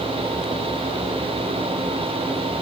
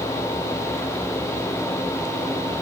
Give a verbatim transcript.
(no speech)